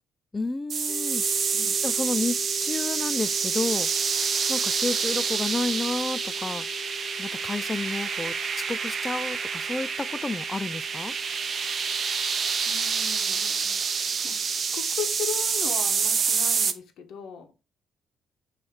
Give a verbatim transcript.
うーん。じゃあ、その日中なんですけど、なんか集中力がないなとか、また会社にね、こう遅刻しちゃうとか、そういったこともあるんですか？うーん。ま、遅刻するのはあんましないんですけど